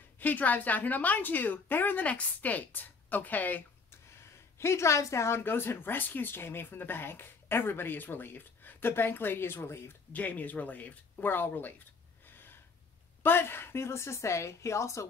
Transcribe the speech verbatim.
He drives down here. Now, mind you, they're in the next state, okay? He drives down, goes and rescues Jamie from the bank. Everybody is relieved. The bank lady is relieved. Jamie is relieved. We're all relieved. But, needless to say, he also